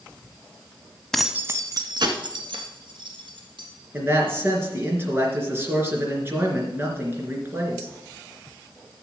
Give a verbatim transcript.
In that sense, the intellect is the source of an enjoyment nothing can replace.